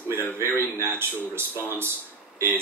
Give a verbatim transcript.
with a very natural response is